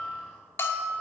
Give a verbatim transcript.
(no speech)